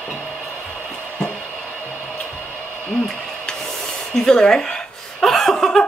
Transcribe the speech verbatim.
Mm. You feel it, right?